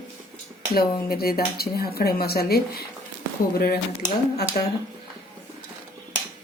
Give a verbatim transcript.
लवंग, मिरची, दालचिनी हा खडे मसाले, खोबरं घातलं. आता